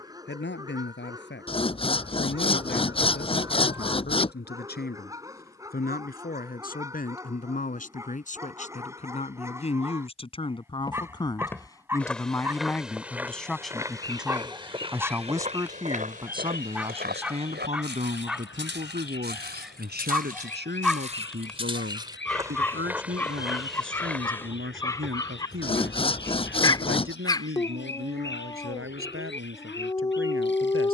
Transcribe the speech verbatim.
had not been without effect. For a moment later, a deadly argument burst into the chamber, though not before it had so bent and demolished the great switch that it could not be again used to turn the powerful current into the mighty magnet of destruction and control. I shall whisper it here, but someday I shall stand upon the dome of the Temple's Reward and shout it to cheering multitudes below, and to urge me on with the strains of the martial hymn of Hero. I did not need more than the knowledge that I was battling for her to bring out the best